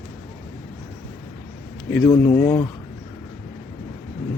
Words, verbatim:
ಇದು ನೋವು